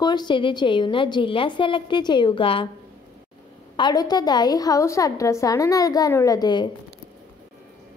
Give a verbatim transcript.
School സ്ഥിതി ചെയ്യുന്ന ജില്ല സെലക്ട് ചെയ്യുക. അടുത്തതായി ഹൗസ് അഡ്രസ്സാണ് നൽകാനുള്ളത്.